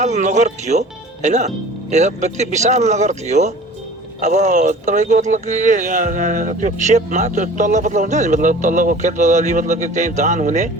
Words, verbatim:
नगर थियो हैन, यति विशाल नगर थियो। अब तपाईँको मतलब कि त्यो खेतमा त्यो तल्लो मतलब हुन्छ नि, मतलब तल्लोको खेत अलि मतलब कि त्यही धान हुने